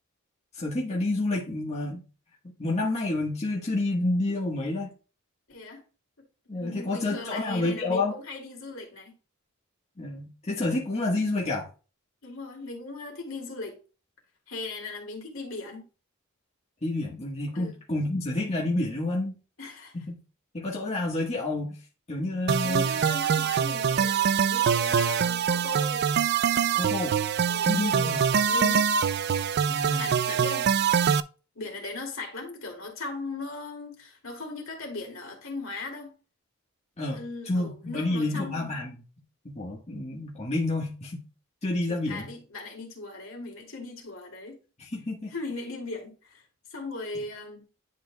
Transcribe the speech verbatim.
Sở thích là đi du lịch mà một năm nay còn chưa chưa đi đi đâu mấy đây. Thế á? Ừ, thế có Bình chỗ thường chỗ là nào hè giới này thiệu mình cũng không? hay đi du lịch này. Ừ. Thế sở thích cũng là đi du lịch cả. Đúng rồi, mình cũng ờ, thích đi du lịch. Hè này là, là mình thích đi biển. Đi biển thì cùng, Ừ. cùng sở thích là đi biển luôn. Thế có chỗ nào giới thiệu kiểu như Năm ngoái mình ờ, đi ờ, Cô Tô. Cô Tô Ừ, chưa đi bao giờ. Quảng Ninh. À, Bạn bạn biết không? Biển ở đấy nó sạch lắm, kiểu nó trong, nó nó không như các cái biển ở Thanh Hóa đâu. ờ Ừ, chưa, ở mới nước đi nó đến chùa Ba trong. Vàng của ừ, Quảng Ninh thôi, chưa đi Chùa ra à, biển. đi bạn lại đi chùa ở đấy, mình lại chưa đi chùa ở đấy. Mình lại đi biển. Xong rồi ờ,